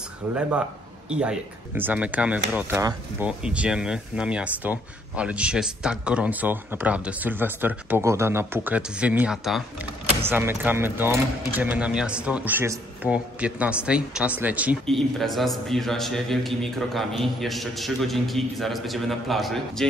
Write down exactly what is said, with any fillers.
z chleba i jajek. Zamykamy wrota, bo idziemy na miasto, ale dzisiaj jest tak gorąco, naprawdę, Sylwester, pogoda na Phuket wymiata. Zamykamy dom, idziemy na miasto, już jest po piętnastej, czas leci i impreza zbliża się wielkimi krokami, jeszcze trzy godzinki i zaraz będziemy na plaży. Dzień